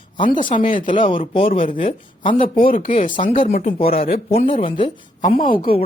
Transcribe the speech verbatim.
அந்த சமயத்துல ஒரு போர் வருது. அந்த போருக்கு சங்கர் மட்டும் போறாரு. பொன்னர் வந்து அம்மாவுக்கு